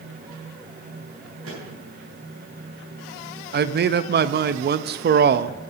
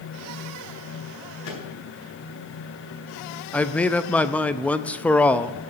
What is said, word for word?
I've made up my mind once for all